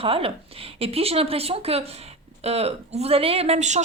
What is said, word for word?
Et puis j'ai l'impression que euh, vous allez même changer